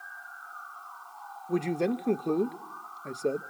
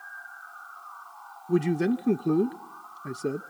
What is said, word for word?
Would you then conclude, I said,